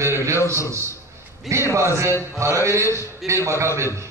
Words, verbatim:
Biliyor musunuz? Bir bazen para verir, bir makam verir.